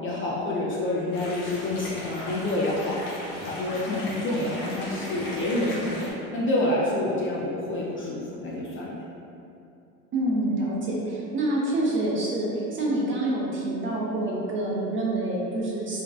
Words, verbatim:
也好，或者说人家就是更喜欢工作也好，啊，或者很重要，但是别人的生活，那对我来说，我这样我会不舒服，那就算了。嗯，了解。那确实也是，像你刚刚有提到过一个，你认为就是